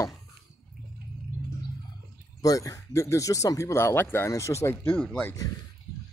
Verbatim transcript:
But th there's just some people that are like that, and it's just like, dude, like,